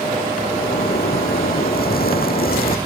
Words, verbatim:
(no speech)